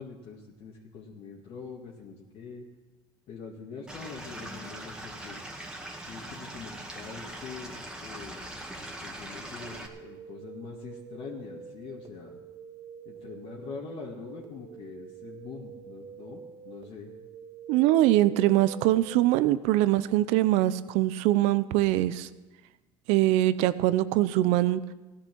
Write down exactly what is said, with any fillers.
entonces tú tienes que consumir drogas y no sé qué, pero al final todas las cosas más extrañas, ¿sí? O sea, entre más rara la droga, como que es el boom, ¿no? No, no sé. No, y entre más consuman, el problema es que entre más consuman, pues eh, ya cuando consuman